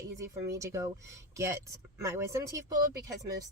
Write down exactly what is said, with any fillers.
easy for me to go get my wisdom teeth pulled because most